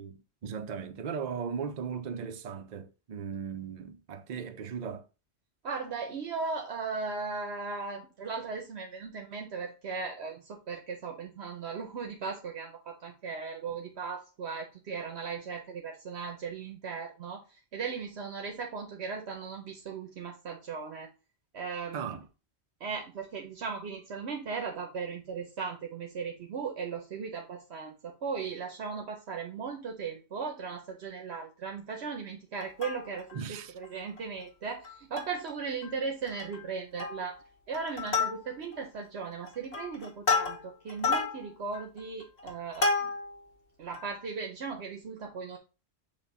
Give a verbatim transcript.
Esattamente, però molto molto interessante. Mm, a te è piaciuta? Guarda, io eh, tra l'altro adesso mi è venuta in mente perché eh, non so perché stavo pensando all'uovo di Pasqua che hanno fatto anche l'uovo di Pasqua e tutti erano alla ricerca di personaggi all'interno e da lì mi sono resa conto che in realtà non ho visto l'ultima stagione. Ehm, Ah, eh, perché diciamo che inizialmente era davvero interessante come serie T V e l'ho seguita abbastanza, poi lasciavano passare molto tempo tra una stagione e l'altra, mi facevano dimenticare quello che era successo precedentemente. Ho perso pure l'interesse nel riprenderla. E ora mi manca questa quinta stagione, ma se riprendi dopo tanto che non ti ricordi eh, la parte di diciamo che risulta poi